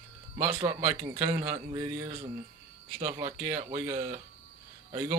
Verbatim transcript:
Might start making coon hunting videos and stuff like that. We uh, are you going?